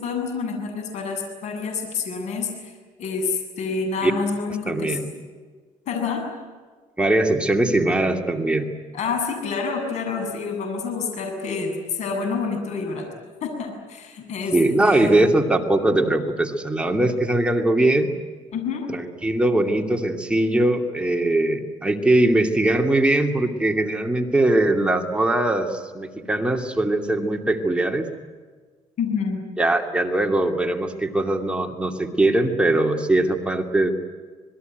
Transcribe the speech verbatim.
podemos manejarles varias, varias opciones. Este, nada Y más lo malas único que también. es, ¿verdad? Varias opciones y malas también. Ah, sí, claro, claro, sí, vamos a buscar que sea bueno, bonito y barato. Sí, no, y de eso Este, tampoco te preocupes. O sea, la onda es que salga algo bien, ujú, tranquilo, bonito, sencillo. Eh, hay que investigar muy bien porque generalmente las bodas mexicanas suelen ser muy peculiares. ujú. Ya, ya luego veremos qué cosas no, no se quieren, pero sí esa parte